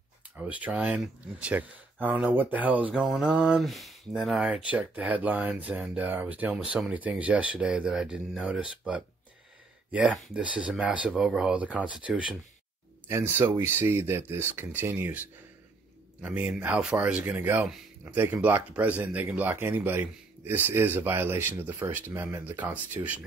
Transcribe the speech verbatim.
I was trying and checked. I don't know what the hell is going on. And then I checked the headlines, and uh, I was dealing with so many things yesterday that I didn't notice. But yeah, this is a massive overhaul of the Constitution. And so we see that this continues. I mean, how far is it going to go? If they can block the president, they can block anybody. This is a violation of the First Amendment of the Constitution.